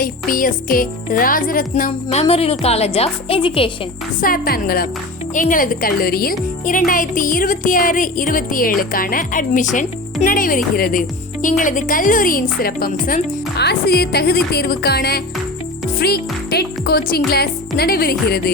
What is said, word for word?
P S K Rajaratnam memorial college of education Sathankulam. எங்களது கல்லூரியில் இரண்டாயிரத்தி இருபத்தி ஆறு இருபத்தி ஏழுக்கான அட்மிஷன் நடைபெறுகிறது. எங்களது கல்லூரியின் சிறப்பம்சம் ஆசிரியர் தகுதி தேர்வுக்கான ஃப்ரீ டெட் கோச்சிங் கிளாஸ் நடைபெறுகிறது.